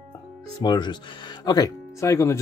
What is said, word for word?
smaller juice. Okay,最後の